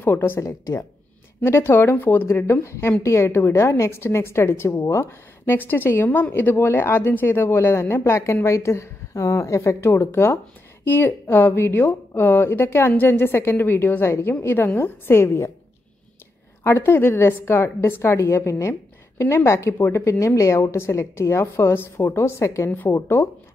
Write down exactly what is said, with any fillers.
Photo select ചെയ്യുക. എന്നിട്ട് തേർഡും fourth ഗ്രിഡും M T ആയിട്ട് വിടുക. നെക്സ്റ്റ് നെക്സ്റ്റ് അടിച്ച് പോവുക. നെക്സ്റ്റ് ചെയ്യുമ്പം ഇതുപോലെ ആദ്യം ചെയ്ത പോലെ തന്നെ ബ്ലാക്ക് ആൻഡ് വൈറ്റ് എഫക്റ്റ് കൊടുക്കുക. ഈ വീഡിയോ ഇതൊക്കെ അഞ്ചഞ്ച് സെക്കൻഡ് വീഡിയോസ് ആയിരിക്കും. ഇതങ്ങ് സേവ് ചെയ്യുക. അടുത്ത ഇത് ഡിസ്കാർഡ് ഡിസ്കാർഡ് ചെയ്യുക. പിന്നെയും പിന്നെയും ബാക്കിൽ പോയിട്ട് പിന്നെയും ലേ ഔട്ട് സെലക്ട് ചെയ്യുക. First photo, second photo,